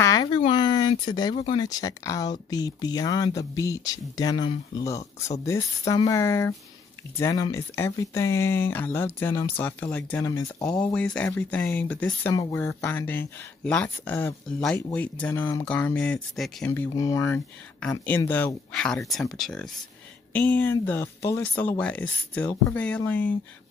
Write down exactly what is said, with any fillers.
Hi everyone, today we're going to check out the Beyond the Beach denim look. So this summer, denim is everything. I love denim, so I feel like denim is always everything. But this summer we're finding lots of lightweight denim garments that can be worn um, in the hotter temperatures. And the fuller silhouette is still prevailing,